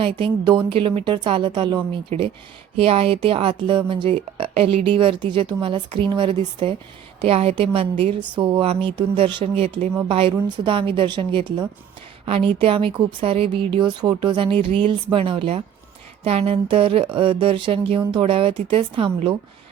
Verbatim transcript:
I think दोन kilometre चालत आलो आम्ही इकडे. हे आहे ते आतलं म्हणजे एल ई डीवरती जे तुम्हाला स्क्रीनवर दिसतंय ते आहे ते मंदिर. सो आम्ही इथून दर्शन घेतले, मग बाहेरूनसुद्धा आम्ही दर्शन घेतलं आणि इथे आम्ही खूप सारे व्हिडिओज, फोटोज आणि रील्स बनवल्या. त्यानंतर दर्शन घेऊन थोड्या वेळ तिथेच थांबलो